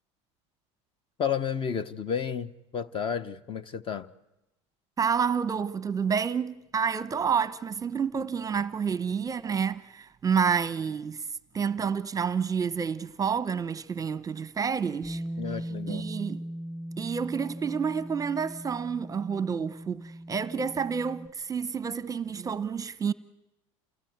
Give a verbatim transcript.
Fala, minha amiga, tudo bem? Boa tarde, como é que você tá? Fala, Rodolfo, tudo bem? Ah, eu tô ótima, sempre um pouquinho na correria, né? Mas tentando tirar uns dias aí de folga, no mês que vem eu tô de férias. Ah, que legal. E, e eu queria te pedir uma recomendação, Rodolfo. É, eu queria saber o- se, se você tem visto alguns filmes.